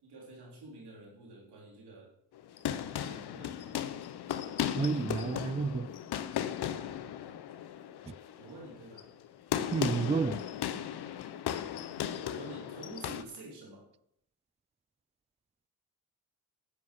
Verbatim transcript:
一个非常出名的人物的关于这个。可以来来问问。我问你对吧？嗯，你问我。我问你，孔子姓什么？